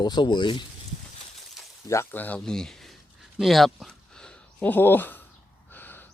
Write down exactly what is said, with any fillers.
โอ้เสวยยักษ์นะครับนี่นี่ครับโอ้โห